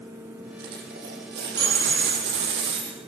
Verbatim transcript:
(no speech)